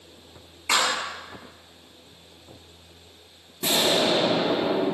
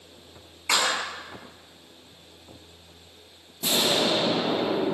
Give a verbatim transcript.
(no speech)